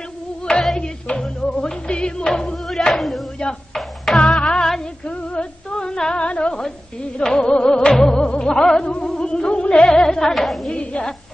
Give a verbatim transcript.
후에 손언니 먹으랬느냐 아니 그것도 나는 어찌로 둥둥 내 사랑이야